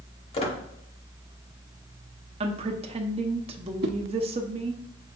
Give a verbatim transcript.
I'm pretending to believe this of me.